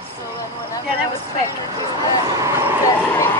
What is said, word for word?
Yeah, that was quick.